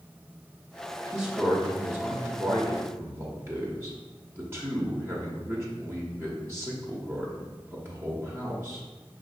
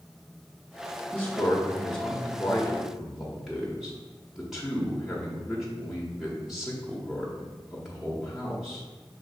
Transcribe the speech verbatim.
Historically, Tom divided from Valdez, the two having originally been single garden of the whole house.